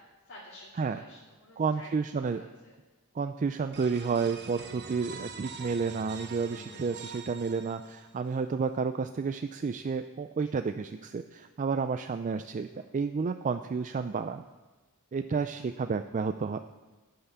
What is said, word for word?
হ্যাঁ, কনফিউশন এর কনফিউশন তৈরি হয়, পদ্ধতির অ্যা ঠিক মেলে না। আমি যেভাবে শিখতে যাচ্ছি সেটা মেলে না। আমি হয়তোবা কারো কাছ থেকে শিখছি, সে ও ঐটা দেখে শিখছে। আবার আমার সামনে আসছে এইটা। এইগুলা কনফিউশন বাড়ায়। এটা শেখা ব্যাক ব্যাহত হয়।